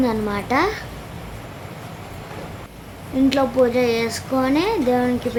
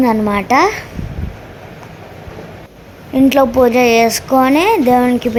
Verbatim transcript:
అన్నమాట. ఇంట్లో పూజ చేసుకొని దేవునికి